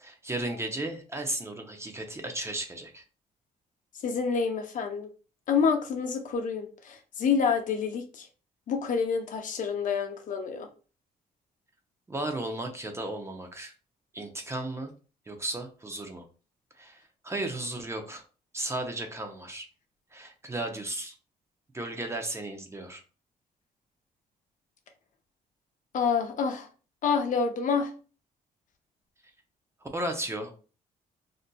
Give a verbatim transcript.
Yarın gece Elsinor'un hakikati açığa çıkacak. Sizinleyim efendim. Ama aklınızı koruyun. Zira delilik bu kalenin taşlarında yankılanıyor. Var olmak ya da olmamak. İntikam mı yoksa huzur mu? Hayır, huzur yok. Sadece kan var. Claudius, gölgeler seni izliyor. Ah ah ah lordum ah. Horatio,